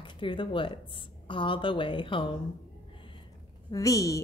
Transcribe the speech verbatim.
through the woods all the way home. The